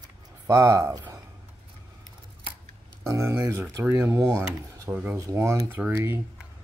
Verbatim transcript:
five. And then these are three and one. So it goes one, three,